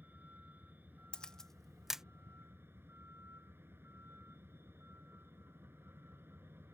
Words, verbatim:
(no speech)